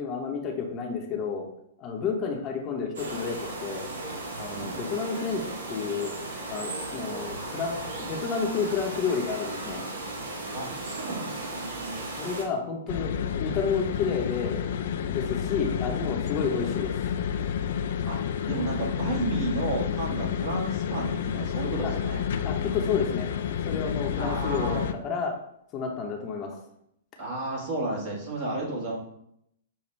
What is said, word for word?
今あんま見た記憶ないんですけど、あの文化に入り込んでる一つの例として、あのベトナムフレンチっていうあのフランベトナム風フランス料理があるんですね。あ、そうなんですね。それが本当に見た目も綺麗でですし、味もすごい美味しいです。あ、でもなんかバイビーのパンがフランスパンってそういうことですね。あ、きっとそうですね。それはもうフランス料理だったからそうなったんだと思います。ああ、そうなんですね。すみません、ありがとうございます。